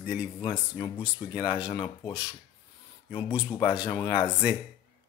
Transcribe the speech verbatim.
délivrance, yon boost pour gagner l'argent dans poche. Yon boost pour pas jamais raser.